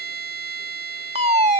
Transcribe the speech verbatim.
(no speech)